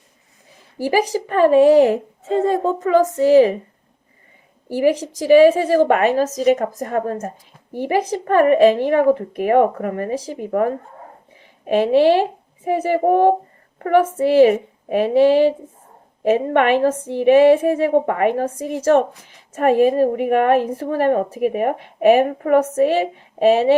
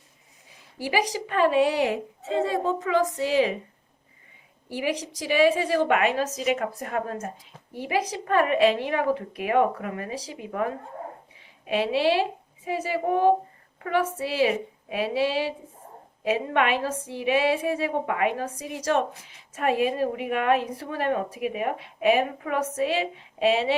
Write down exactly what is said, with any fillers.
이백십팔의 세제곱 플러스 일, 이백십칠의 세제곱 마이너스 일의 값의 합은, 자, 이백십팔을 n이라고 둘게요. 그러면은 십이 번. n의 세제곱 플러스 일, n의 n 마이너스 일의 세제곱 마이너스 일이죠. 자, 얘는 우리가 인수분해하면 어떻게 돼요? n 플러스 일, n의